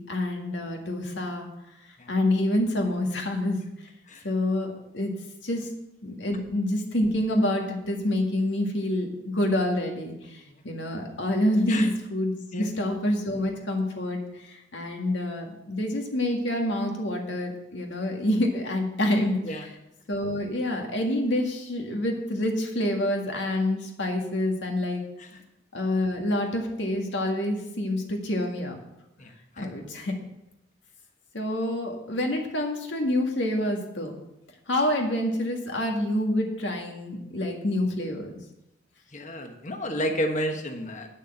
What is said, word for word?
and uh, dosa and even samosas. So it's just it just thinking about it is making me feel good already. You know, all of these foods just offer so much comfort, and uh, they just make your mouth water. You know, at times. So yeah, any dish with rich flavors and spices and like a lot of taste always seems to cheer me up, I would say. So, when it comes to new flavors, though, how adventurous are you with trying like new flavors? Yeah, you know, like I mentioned, uh,